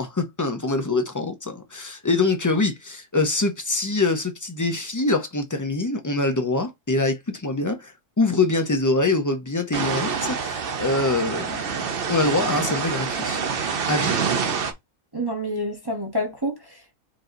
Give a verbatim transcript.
Pour moi, il en faudrait trente, hein. Et donc, heu, oui, heu, ce petit, heu, ce petit défi, lorsqu'on termine, on a le droit et là, écoute-moi bien, ouvre bien tes oreilles, ouvre bien tes oreillettes, heu, on a le droit à un subway gratuit, à vie. Non mais ça vaut pas le coup.